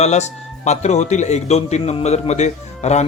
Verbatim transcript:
पात्र होतील. एक दोन तीन नंबरमध्ये राहणार